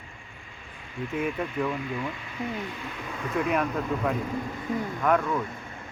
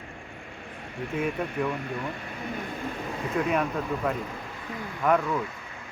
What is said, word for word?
इथे येतात जेवण घेऊन, खिचडी आणतात दुपारी, हर रोज.